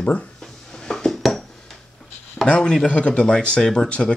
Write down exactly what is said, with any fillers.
Now we need to hook up the lightsaber to the